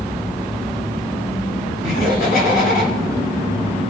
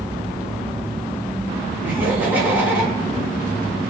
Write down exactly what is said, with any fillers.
(no speech)